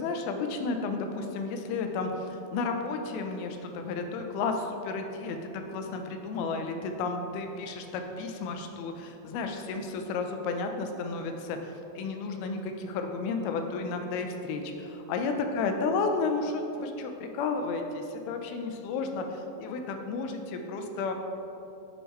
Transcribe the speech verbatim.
Знаешь, обычно там, допустим, если там на работе мне что-то говорят: ой, класс, супер идея, ты так классно придумала, или ты там, ты пишешь так письма, что, знаешь, всем все сразу понятно становится, и не нужно никаких аргументов, а то иногда и встреч. А я такая: да ладно, ну что, вы что, прикалываетесь, это вообще не сложно, и вы так можете просто